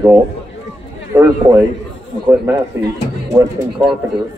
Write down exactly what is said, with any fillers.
Goal. Third place, Clint Massey, Weston Carpenter.